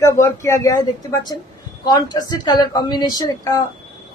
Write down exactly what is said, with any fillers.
का वर्क किया गया है, देखते पाচ্ছেন কন্ট্রাস্টেড কালার কম্বিনেশন, একটা